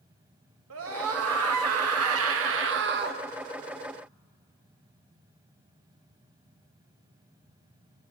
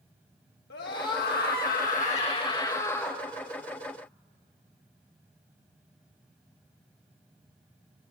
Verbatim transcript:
(no speech)